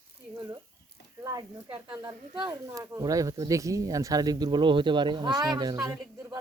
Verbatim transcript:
ওরাই হয়তো দেখি শারীরিক দুর্বলও হতে পারে।